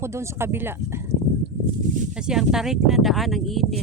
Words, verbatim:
ako doon sa kabila. Kasi ang tarik na daan, ang init.